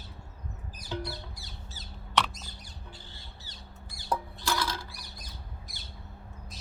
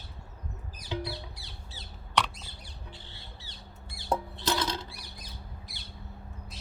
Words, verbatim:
(no speech)